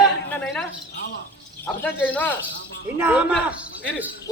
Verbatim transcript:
அப்படிதான் செய்யணும். என்ன ஆமா